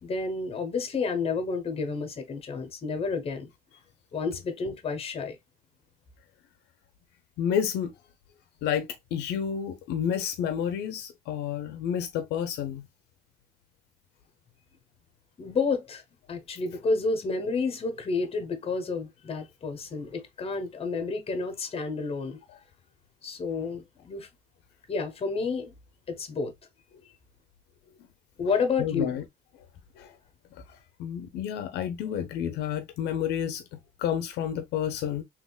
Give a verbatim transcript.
then obviously I'm never going to give him a second chance. Never again. Once bitten, twice shy. Miss, like you miss memories or miss the person? Both, actually, because those memories were created because of that person. It can't, a memory cannot stand alone. So, you, yeah, for me, it's both. What about you? Right. Yeah, I do agree that memories comes from the person.